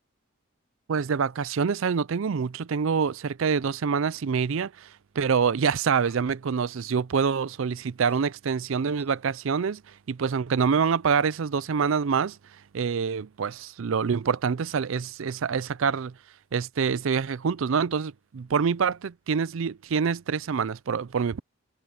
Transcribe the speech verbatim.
Pues de vacaciones, ¿sabes? No tengo mucho, tengo cerca de dos semanas y media, pero ya sabes, ya me conoces, yo puedo solicitar una extensión de mis vacaciones y pues aunque no me van a pagar esas dos semanas más, eh, pues lo, lo importante es, sal- es, es- es sacar este, este viaje juntos, ¿no? Entonces, por mi parte, tienes, li- tienes tres semanas por, por mi